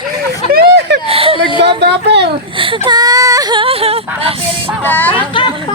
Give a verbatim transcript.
Nagdadaper!